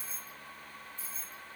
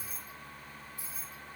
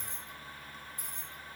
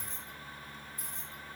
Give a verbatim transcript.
(no speech)